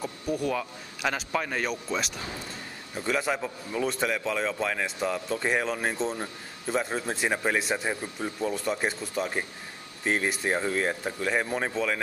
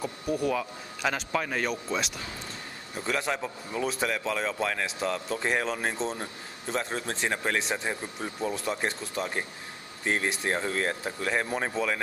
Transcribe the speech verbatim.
puhua N S-painejoukkueesta? No kyllä Saipa luistelee paljon paineesta. Toki heillä on niin kuin hyvät rytmit siinä pelissä, että he puolustaa keskustaakin tiiviisti ja hyvin. Että kyllä he monipuolinen